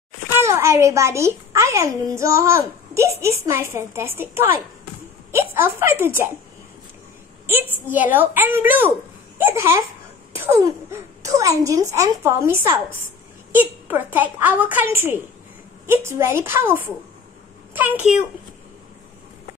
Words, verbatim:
Hello everybody, I am Lim Jo Hung. This is my fantastic toy. It's a fighter jet. It's yellow and blue. It has two, two engines and four missiles. It protects our country. It's very powerful. Thank you.